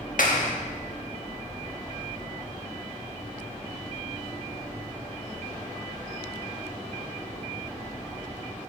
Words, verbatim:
(no speech)